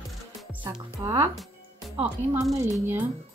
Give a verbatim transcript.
sakwa. O, i mamy linię